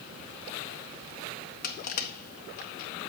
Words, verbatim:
(no speech)